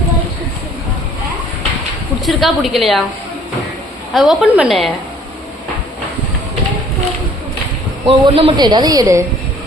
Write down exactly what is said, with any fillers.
பிடிச்சிருக்கா பிடிக்கலையா? அது ஓப்பன் பண்ண ஒன்று மட்டும் எடு, அதை எடு.